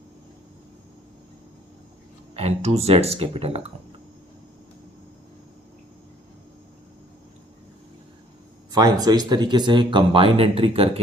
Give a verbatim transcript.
and to Z's capital account. Fine, सो इस तरीके से कंबाइंड एंट्री करके